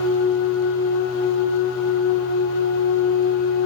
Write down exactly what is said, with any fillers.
(no speech)